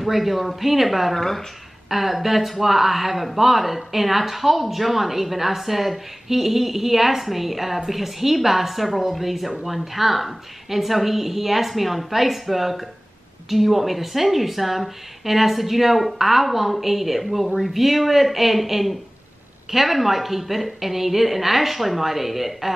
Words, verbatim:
regular peanut butter. Uh, that's why I haven't bought it. And I told John even, I said, he, he, he asked me, uh, because he buys several of these at one time. And so he, he asked me on Facebook, do you want me to send you some? And I said, you know, I won't eat it. We'll review it, and, and Kevin might keep it and eat it, and Ashley might eat it. Uh,